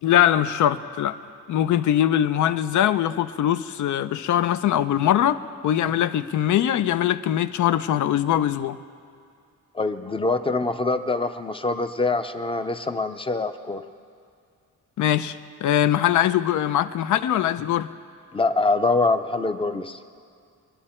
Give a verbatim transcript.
لا لا، مش شرط، لا. ممكن تجيب المهندس ده وياخد فلوس بالشهر مثلا او بالمره، ويجي يعمل لك الكميه، يجي يعمل لك كميه شهر بشهر او اسبوع باسبوع. طيب دلوقتي انا المفروض ابدا بقى في المشروع ده ازاي؟ عشان انا لسه ما عنديش اي افكار. ماشي. آه، المحل عايزه جو- معاك محل ولا عايز ايجار؟ لا، ادور على محل ايجار لسه.